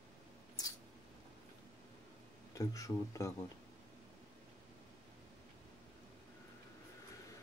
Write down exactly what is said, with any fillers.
Так что вот так вот.